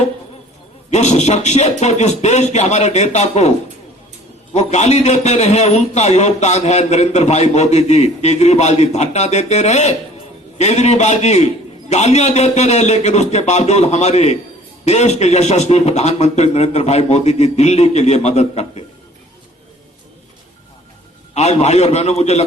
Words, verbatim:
जिस शख्सियत को, जिस देश के हमारे नेता को वो गाली देते रहे, उनका योगदान है नरेंद्र भाई मोदी जी। केजरीवाल जी धरना देते रहे, केजरीवाल जी गालियां देते रहे, लेकिन उसके बावजूद हमारे देश के यशस्वी प्रधानमंत्री नरेंद्र भाई मोदी जी दिल्ली के लिए मदद करते रहे। आज भाई और बहनों, मुझे